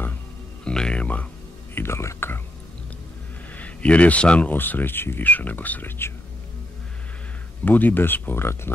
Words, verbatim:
nema i daleka. Jer je san o sreći više nego sreća. Budi bespovratna